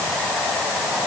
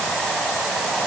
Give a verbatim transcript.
(no speech)